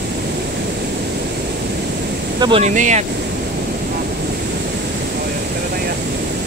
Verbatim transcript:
Ito bunin niya.